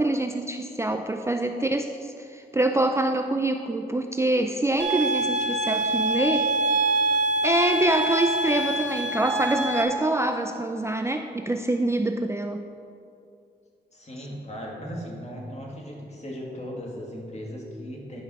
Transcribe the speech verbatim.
inteligência artificial para fazer textos para eu colocar no meu currículo, porque se é a inteligência artificial que lê, é ideal que ela escreva também, que ela sabe as melhores palavras para usar, né? E para ser lida por ela. Sim, claro. Mas assim, não, não acredito que sejam todas as empresas que têm